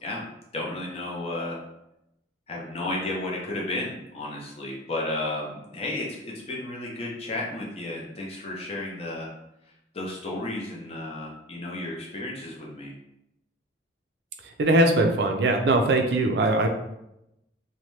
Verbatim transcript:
Yeah, don't really know, uh have no idea what it could have been, honestly, but, um, hey, it's it's been really good chatting with you, and thanks for sharing the those stories and, uh, you know, your experiences with me. It has been fun. Yeah. No, thank you. I I